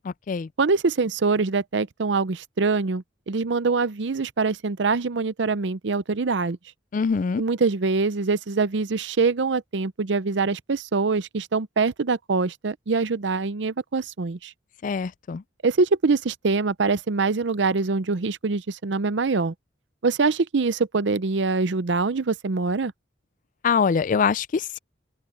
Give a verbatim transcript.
Ok. Quando esses sensores detectam algo estranho, eles mandam avisos para as centrais de monitoramento e autoridades. E Uhum. muitas vezes esses avisos chegam a tempo de avisar as pessoas que estão perto da costa e ajudar em evacuações. Certo. Esse tipo de sistema aparece mais em lugares onde o risco de tsunami é maior. Você acha que isso poderia ajudar onde você mora? Ah, olha, eu acho que sim.